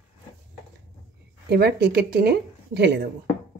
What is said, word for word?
এবার কেকের টিনে ঢেলে দেবো।